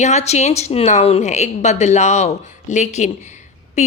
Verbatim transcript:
यहाँ change noun है, एक बदलाव, लेकिन